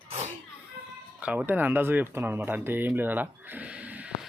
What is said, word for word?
కాకపోతే నేను అందాజు చెప్తున్నాను అనమాట, అంతే ఏం లేదా.